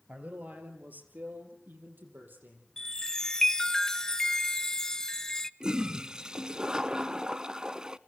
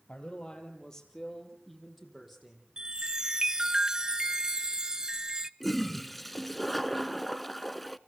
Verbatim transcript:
Our little island was filled even to bursting.